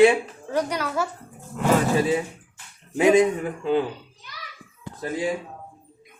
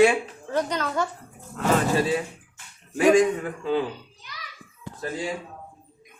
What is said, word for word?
रुक देना सब। हाँ चलिए, नहीं नहीं हाँ चलिए।